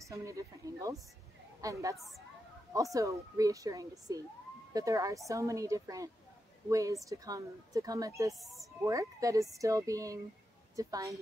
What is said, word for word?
so many different angles, and that's also reassuring to see that there are so many different ways to come to come at this work that is still being defined